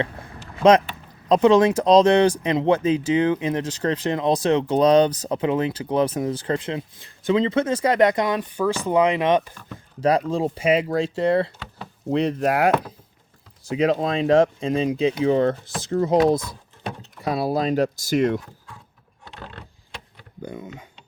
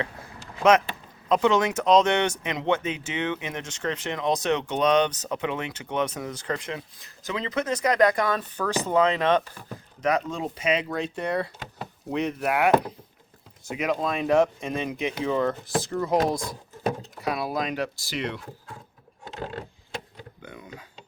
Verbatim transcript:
But I'll put a link to all those and what they do in the description. Also gloves, I'll put a link to gloves in the description. So when you're putting this guy back on, first line up that little peg right there with that. So get it lined up, and then get your screw holes kind of lined up too. Boom.